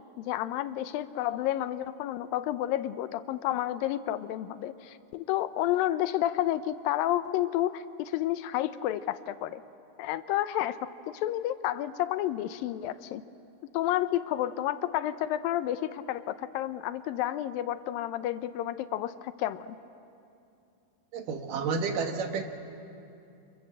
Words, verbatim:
যে আমার দেশের প্রবলেম আমি যখন অন্য কাউকে বলে দিব তখন তো আমাদেরই প্রবলেম হবে। কিন্তু অন্য দেশে দেখা যায় কি তারাও কিন্তু কিছু জিনিস হাইড করে এই কাজটা করে। আহ, তো হ্যাঁ, সবকিছু মিলিয়ে কাজের চাপ অনেক বেশিই আছে। তোমার কি খবর? তোমার তো কাজের চাপ এখন আরো বেশি থাকার কথা, কারণ আমি তো জানি যে বর্তমান আমাদের ডিপ্লোম্যাটিক অবস্থা কেমন। দেখো, আমাদের কাজের চাপটা